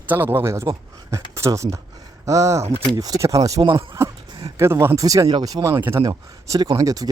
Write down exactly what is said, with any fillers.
잘라놓으라고 해가지고 네, 붙여줬습니다. 아, 아무튼 이 후드캡 하나 십오만 원 그래도 뭐 한 두 시간 일하고 십오만 원 괜찮네요. 실리콘 한 개 두 개